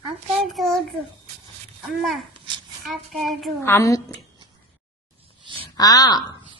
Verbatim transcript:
అక్కడ చూడు అమ్మ అక్కడ చూడు ఆ